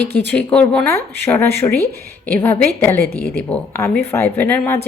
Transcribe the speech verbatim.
কিছুই করব না, সরাসরি এভাবেই তেলে দিয়ে দেব। আমি ফ্রাই প্যানের মাঝে